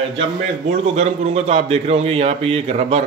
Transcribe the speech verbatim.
जब मैं इस बोर्ड को गर्म करूंगा तो आप देख रहे होंगे यहाँ पे एक रबर